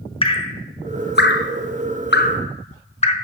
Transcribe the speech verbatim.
(no speech)